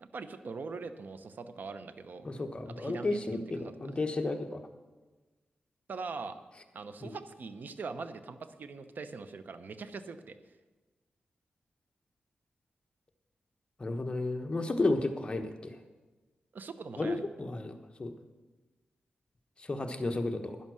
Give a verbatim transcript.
やっぱりちょっとロールレートの遅さとかはあるんだけど、あ、そうか。あと安定してる安定してるわけか。ただ、あの、総発機にしてはマジで単発機寄りの機体性能してるからめちゃくちゃ強くて。なるほどね。まあ速度も結構速いんだっけ。速度も速い。速度も速いのか。そう。小発機の速度と。